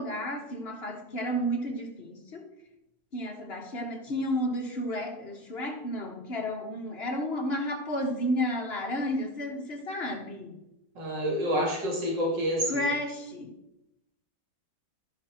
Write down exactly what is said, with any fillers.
Jogar, assim, uma fase que era muito difícil. Tinha essa da Xena, tinha um do Shrek, Shrek não, que era um, era uma, uma raposinha laranja, você sabe? Ah, eu, eu acho que eu sei qual que é, sim. Crash.